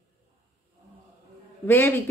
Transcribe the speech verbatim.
വേവിക്കും.